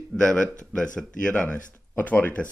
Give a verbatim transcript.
devet deset jedanaest. Otvorite se.